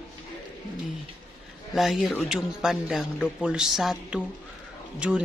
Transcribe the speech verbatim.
Lahir ujung pandang dua puluh satu Juni